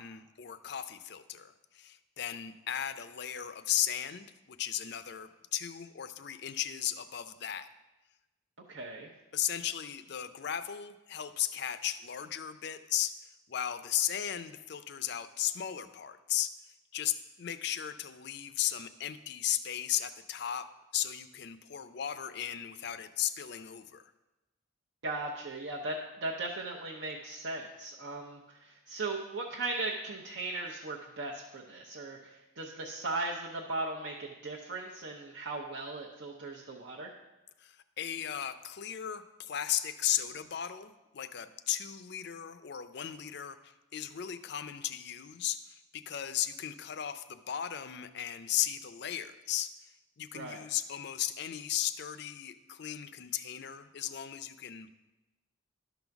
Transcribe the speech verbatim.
or coffee filter. Then add a layer of sand, which is another two or three inches above that. Okay. Essentially, the gravel helps catch larger bits, while the sand filters out smaller parts. Just make sure to leave some empty space at the top so you can pour water in without it spilling over. Gotcha. Yeah, that that definitely makes sense. Um, so what kind of containers work best for this, or does the size of the bottle make a difference in how well it filters the water? A uh, clear plastic soda bottle, like a two liter or a one liter, is really common to use because you can cut off the bottom and see the layers. You can Right. use almost any sturdy, clean container as long as you can